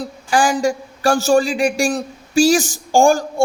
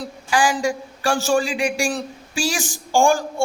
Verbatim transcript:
and consolidating peace all over.